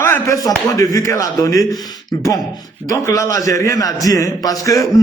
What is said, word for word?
Voilà un peu son point de vue qu'elle a donné. Bon, donc là, là, j'ai rien à dire, hein, parce que